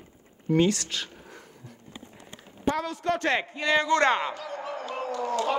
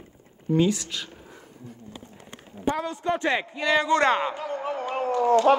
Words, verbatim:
Mistrz. Paweł Skoczek, Jelenia Góra!